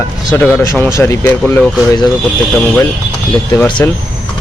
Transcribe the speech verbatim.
ছোটোখাটো সমস্যা রিপেয়ার করলে ওকে হয়ে যাবে প্রত্যেকটা মোবাইল, দেখতে পাচ্ছেন।